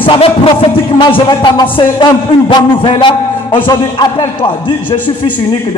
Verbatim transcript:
Vous savez, prophétiquement, je vais t'annoncer une bonne nouvelle. Aujourd'hui, appelle-toi. Dis, je suis fils unique de